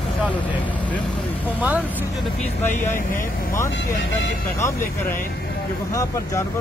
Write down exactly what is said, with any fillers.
खुशहाल हो जाएगा। ओमान से जो नफीस भाई आए हैं, ओमान के अंदर ये पैगाम लेकर आए कि वहाँ पर जानवर